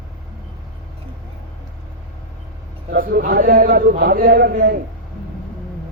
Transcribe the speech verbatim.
शत्रु खा जाएगा तो भाग जाएगा कि नहीं?